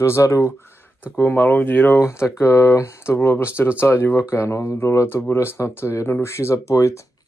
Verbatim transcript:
dozadu takovou malou dírou, tak to bylo prostě docela divoké. No. Dole to bude snad jednodušší zapojit.